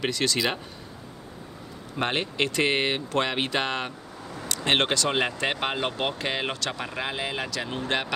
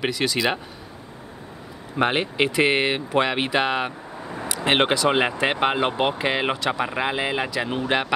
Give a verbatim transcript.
Preciosidad, ¿vale? Este pues habita en lo que son las estepas, los bosques, los chaparrales, las llanuras.